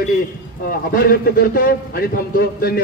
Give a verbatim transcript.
आभार व्यक्त करतो आणि थांबतो. धन्यवाद.